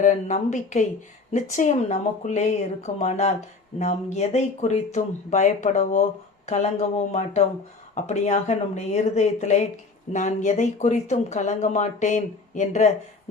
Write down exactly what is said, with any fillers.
நம்பிக்கை நிச்சயம் நமக்குள்ளே இருக்குமானால் நாம் எதை குறித்தும் பயப்படவோ கலங்கவோ மாட்டோம். அப்படியாக நம்முடைய இருதயத்திலே நான் எதை குறித்தும் கலங்க மாட்டேன் என்ற